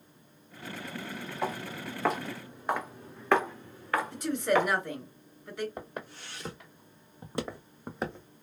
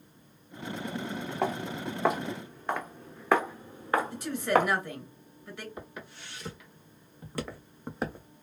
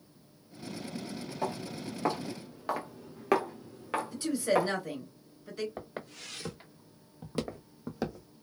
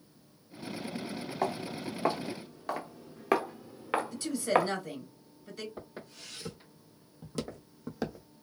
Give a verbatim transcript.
The two said nothing, but they